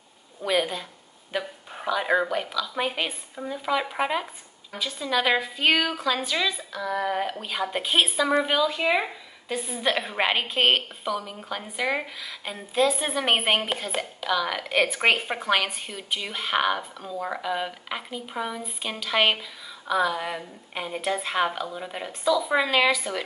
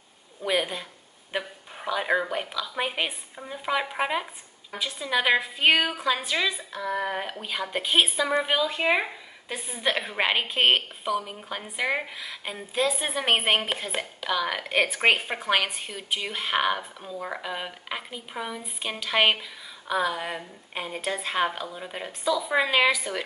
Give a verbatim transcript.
with the prod or wipe off my face from the products. Just another few cleansers. Uh, we have the Kate Somerville here. This is the Eradicate Foaming Cleanser, and this is amazing because uh, it's great for clients who do have more of acne-prone skin type, um, and it does have a little bit of sulfur in there, so it